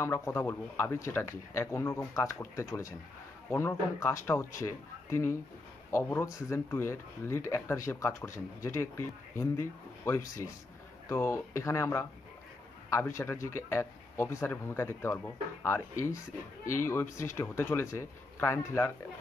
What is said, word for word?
আমরা কথা বলবো আবির চ্যাটার্জি এক অন্যরকম কাজ করতে চলেছেন। অন্যরকম কাজটা হচ্ছে তিনি অবরোধ সিজন টু এর লিড অ্যাক্টর হিসেবে কাজ করেছেন, যেটি একটি হিন্দি ওয়েব সিরিজ। তো এখানে আমরা আবির চ্যাটার্জিকে এক অফিসারের ভূমিকায় দেখতে পারবো। আর এই এই ওয়েব সিরিজটি হতে চলেছে ক্রাইম থ্রিলার